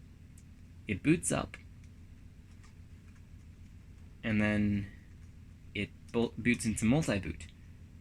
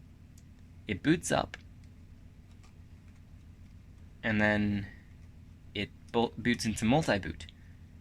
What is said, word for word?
it boots up, and then it boots into multi-boot.